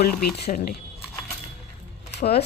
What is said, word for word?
Gold beats అండి. First